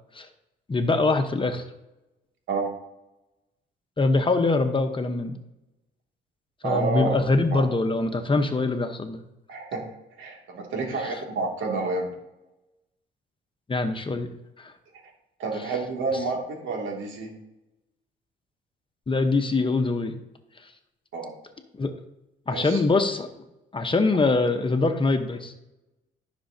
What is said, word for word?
بيبقى واحد في الاخر. اه آه، بيحاول يهرب بقى وكلام من ده. فبيبقى اه غريب اه برضه لو ما تفهمش هو ايه اللي بيحصل ده. طب انت ليك في الحاجات المعقدة أوي يا ابني. يعني شويه. طب بتحب بقى بس مارفل ولا دي سي؟ لا، دي سي اول ذا واي. اه عشان ماشي. بص، عشان ذا دارك نايت بس.